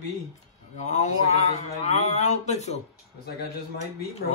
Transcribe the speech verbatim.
be. I don't, I, I, I don't think so. Looks like I just might be, bro.